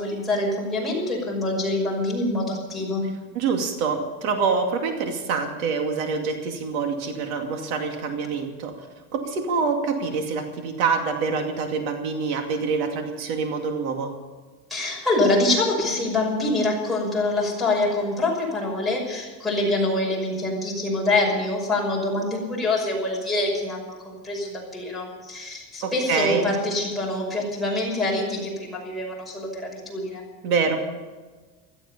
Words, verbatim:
Valorizzare il cambiamento e coinvolgere i bambini in modo attivo. Giusto, trovo proprio interessante usare oggetti simbolici per mostrare il cambiamento. Come si può capire se l'attività ha davvero aiutato i bambini a vedere la tradizione in modo nuovo? Allora, diciamo che se i bambini raccontano la storia con proprie parole, collegano elementi antichi e moderni o fanno domande curiose, vuol dire che hanno compreso davvero. Ok, Spesso partecipano più attivamente a riti che prima vivevano solo per abitudine. vero.